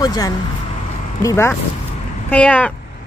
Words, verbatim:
dyan. Diba? Kaya